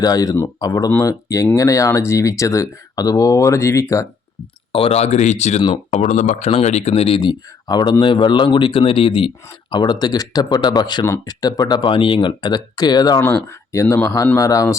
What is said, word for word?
ഇതായിരുന്നു. അവിടുന്ന് എങ്ങനെയാണ് ജീവിച്ചത് അതുപോലെ ജീവിക്കാൻ അവർ ആഗ്രഹിച്ചിരുന്നു. അവിടുന്ന് ഭക്ഷണം കഴിക്കുന്ന രീതി, അവിടുന്ന് വെള്ളം കുടിക്കുന്ന രീതി, അവിടത്തേക്ക് ഇഷ്ടപ്പെട്ട ഭക്ഷണം, ഇഷ്ടപ്പെട്ട പാനീയങ്ങൾ, അതൊക്കെ ഏതാണ് എന്ന് മഹാന്മാരാകുന്ന